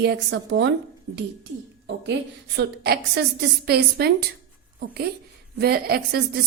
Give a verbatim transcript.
dx upon dt. Okay, so x is displacement, okay, where x is displacement